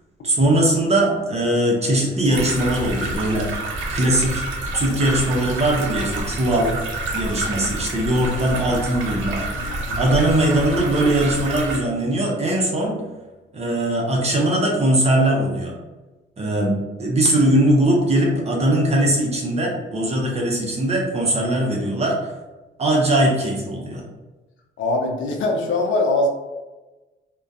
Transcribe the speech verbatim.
Sonrasında e, çeşitli yarışmalar oldu. Böyle klasik Türk yarışmaları vardı diye, işte çuval yarışması, işte yoğurttan altın bulma. Adana Meydanı'nda böyle yarışmalar düzenleniyor. En son e, akşamına da konserler oluyor. E, bir sürü ünlü grup gelip adanın kalesi içinde, Bozcaada Kalesi içinde konserler veriyorlar. Acayip keyifli oluyor. Abi diğer şu an var ağız